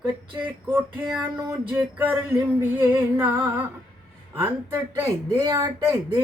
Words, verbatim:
ਕੱਚੇ ਕੋਠਿਆਂ ਨੂੰ ਜੇਕਰ ਲਿੰਬੀਏ ਨਾ, ਅੰਤ ਢਹਿੰਦਿਆਂ ਢਹਿੰਦੇ